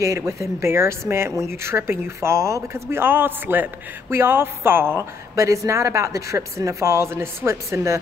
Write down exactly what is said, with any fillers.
with embarrassment when you trip and you fall, because we all slip, we all fall, but it's not about the trips and the falls and the slips and the